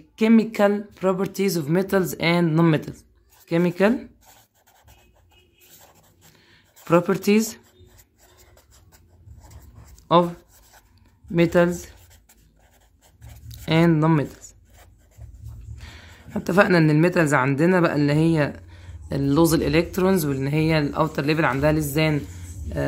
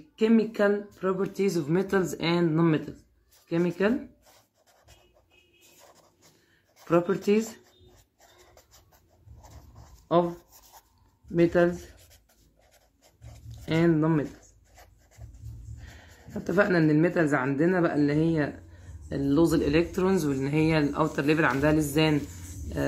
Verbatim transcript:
chemical properties of metals and non-metals. Chemical properties of metals and non-metals. اتفقنا ان الميتالز عندنا بقى اللي هي اللوز الالكترونز، وان هي الاوتر ليفل عندها للزان